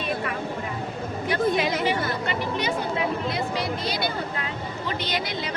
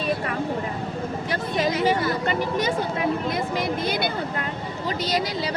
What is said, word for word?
ये काम हो रहा है। देखो सेल में लोग का न्यूक्लियस होता है, न्यूक्लियस में डीएनए होता है, वो डीएनए लेवल